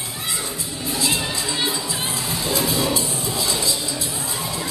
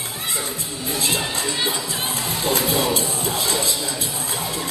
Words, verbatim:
(no speech)